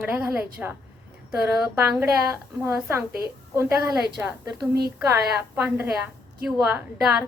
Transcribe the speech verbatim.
बांगड्या घालायच्या, तर बांगड्या सांगते कोणत्या घालायच्या, तर तुम्ही काळ्या, पांढऱ्या किंवा डार्क